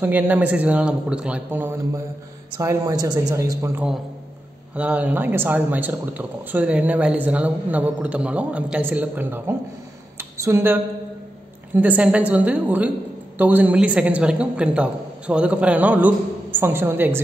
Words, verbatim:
So அங்கே என்ன message வேணாலும் நம்ம கொடுத்துக்கலாம். இப்போ நம்ம நம்ம சாயில் மாய்ச்சர் சென்சாரை யூஸ் பண்ணுறோம், அதனால் என்னென்னா இங்கே சாயில் மாய்ச்சர் கொடுத்துருக்கோம். ஸோ இதில் என்ன வேல்யூஸ் வேணாலும் நம்ம கொடுத்தோம்னாலும் நம்ம கேல்குலேட்டரில் பிரிண்ட் ஆகும். ஸோ இந்த இந்த சென்டென்ஸ் வந்து ஒரு தௌசண்ட் மில்லி செகண்ட்ஸ் வரைக்கும் பிரிண்ட் ஆகும். ஸோ அதுக்கப்புறம் என்ன லூப் ஃபங்க்ஷன் வந்து எக்ஸிக்யூட்